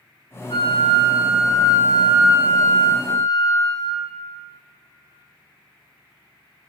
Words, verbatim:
(no speech)